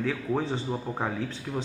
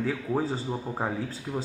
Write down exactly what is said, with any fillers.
entender coisas do Apocalipse que você